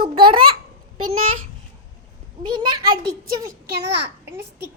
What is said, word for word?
sugar പിന്നെ പിന്നെ അടിച്ച് വെക്കണതാണ് പിന്നെ സ്റ്റിക്ക്